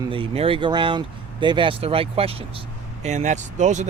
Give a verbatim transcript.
The merry-go-round, they've asked the right questions. And that's those are the